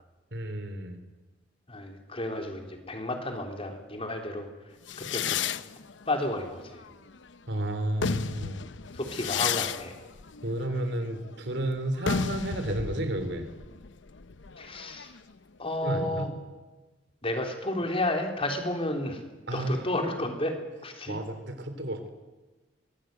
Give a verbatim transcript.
음, 아, 그래가지고 이제 백마탄 왕자 네 말대로 그때부터 빠져버린 거지. 아, 소피가 하울한테. 그러면은 둘은 사랑 사회가 되는 거지 결국에. 그건 아닌가? 어, 내가 스포를 해야 해? 다시 보면 너도 아, 떠오를 건데? 굳이? 맞아. 근데 그것도 그렇고.